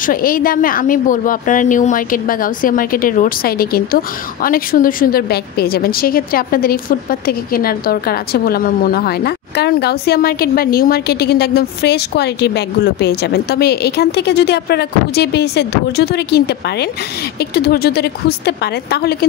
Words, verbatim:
So এই দামে আমি বলবো আপনারা নিউ মার্কেট বা গাউসিয়া মার্কেটের রোড সাইডে কিন্তু অনেক সুন্দর সুন্দর ব্যাগ পেয়ে যাবেন। সেক্ষেত্রে আপনাদের এই ফুটপাথ থেকে কেনার দরকার আছে বলে আমার মনে হয় না, কারণ গাউসিয়া মার্কেট বা নিউ মার্কেটে কিন্তু একদম ফ্রেশ কোয়ালিটির ব্যাগগুলো পেয়ে যাবেন। তবে এখান থেকে যদি আপনারা খুঁজে বেছে ধৈর্য ধরে কিনতে পারেন, একটু ধৈর্য ধরে খুঁজতে পারেন, তাহলে কিন্তু